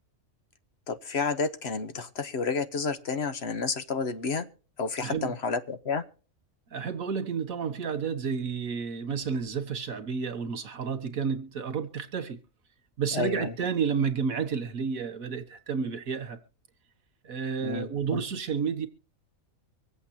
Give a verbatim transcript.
طب في عادات كانت بتختفي ورجعت تظهر تاني عشان الناس ارتبطت بيها، أو في حتى أحب محاولات لإحيائها؟ أحب أقول لك إن طبعًا في عادات زي مثلًا الزفة الشعبية أو المُصحّراتي كانت قرّبت تختفي، بس أيوه، رجعت أيوه. تاني لمّا الجمعيات الأهلية بدأت تهتم بإحيائها، آآ إمم، ودور إمم. السوشيال ميديا